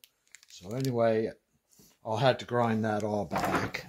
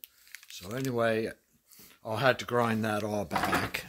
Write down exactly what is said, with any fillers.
So anyway, I'll have to grind that all back.